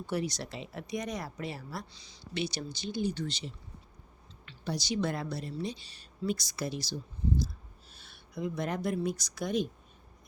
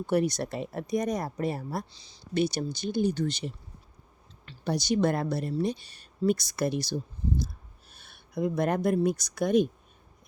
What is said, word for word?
કરી શકાય. અત્યારે આપણે આમાં બે ચમચી લીધું છે. પછી બરાબર એમને મિક્સ કરીશું. હવે બરાબર મિક્સ કરી